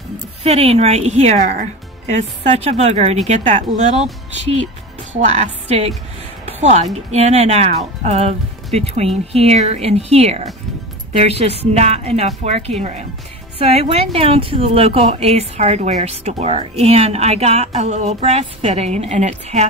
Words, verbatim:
fitting right here is such a booger to get that little cheap plastic plug in and out of between here and here. There's just not enough working room. So I went down to the local Ace Hardware store and I got a little brass fitting, and it's half